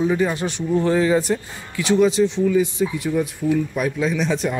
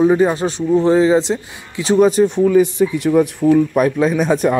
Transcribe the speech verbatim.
Already আসা শুরু হয়ে গেছে। কিছু গাছে ফুল এসছে, কিছু গাছ ফুল পাইপলাইনে আছে।